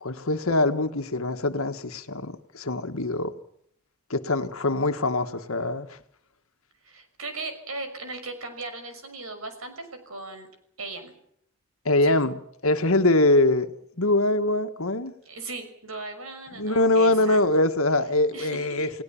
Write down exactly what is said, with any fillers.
¿Cuál fue ese álbum que hicieron esa transición? Que se me olvidó. Que también fue muy famoso, o sea... Creo que eh, en el que cambiaron el sonido bastante fue con A M. A M, ese es el de... Do I want... ¿Cómo es? Sí, Do I wanna know? No, no, no, no, esa, esa.